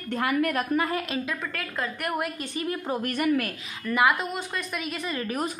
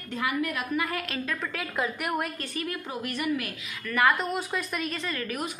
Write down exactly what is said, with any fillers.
ध्यान में रखना है इंटरप्रिटेट करते हुए किसी भी प्रोविजन में, ना तो वो उसको इस तरीके से रिड्यूस